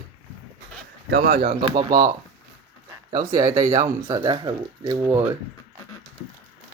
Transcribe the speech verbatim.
咁啊養個波波，有時你哋有唔實咧，係你會